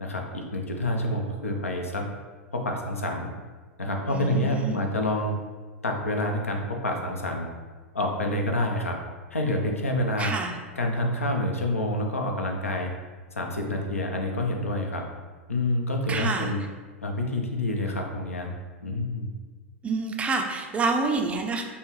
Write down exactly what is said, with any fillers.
นะครับอีก หนึ่งจุดห้า ชั่วโมงก็คือไปสักพบปะสังสรรค์นะครับเพอืราะเป็นอย่างเงี้ยผมอาจจะมลองตัดเวลาในการพบปะสังสรรค์ออกไปเลยก็ได้นะครับให้เหลือเพียงแค่เวลาค่ะการทานข้าวหนึ่งชั่วโมงแล้วก็ออกกำลังกายสามสิบนาทีอะอันนี้ก็เห็นด้วยครับอืมก็ถือว่าค่ะ เป็นอ่าวิธีที่ดีเลยครับตรงเนี้ยอืมอืมค่ะแล้วอย่างเงี้ยนะคะ